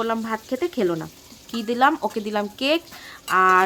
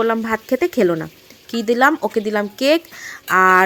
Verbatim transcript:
বললাম ভাত খেতে, খেলো না। কি দিলাম ওকে? দিলাম কেক আর